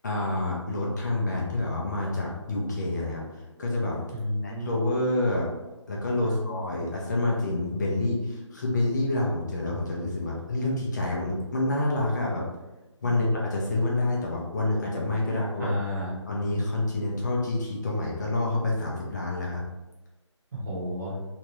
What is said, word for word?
อ่ารถทางแบรนด์ที่แบบว่ามาจาก ยู เค นะครับก็จะแบบ อื Land ม Rover แล้วก็ Rolls Royce Aston Martin Bentley คือ Bentley เวลาผมเจอแล้วผมจะรู้สึกว่าเรื่องที่ใจมันมันน่ารักอะแบบวันหนึ่งเราอาจจะซื้อมันได้แต่ว่าวันหนึ่งอาจจะไม่ก็ได้เพราะอ่ว่าตาอนนี้ Continental จี ที ตัวใหม่ก็ล่อเข้าไปสามสิบล้านแล้วครับโอ้โห